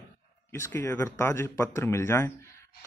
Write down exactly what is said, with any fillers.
इसके अगर ताज़े पत्र मिल जाएं